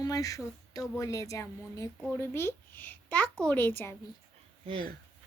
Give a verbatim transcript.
তোমার সত্য বলে যা মনে করবি তা করে যাবি। হুম